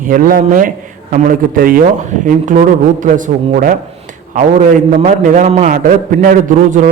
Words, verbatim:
எல்லாமே நம்மளுக்கு தெரியும், இன்க்ளூடு ரூத்லெஸும் கூட. அவர் இந்த மாதிரி நிதானமாக ஆட்டதை பின்னாடி துருவ